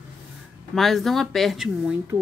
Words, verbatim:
Mas não aperte muito